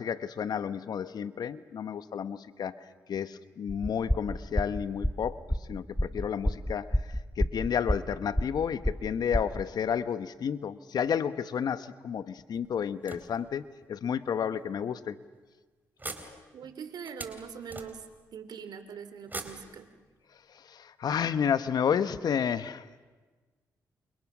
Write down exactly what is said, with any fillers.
música que suena lo mismo de siempre, no me gusta la música que es muy comercial ni muy pop, sino que prefiero la música que tiende a lo alternativo y que tiende a ofrecer algo distinto. Si hay algo que suena así como distinto e interesante, es muy probable que me guste. Uy, ¿qué género más o menos te inclinas tal vez en lo que es música? Ay, mira, si me voy este...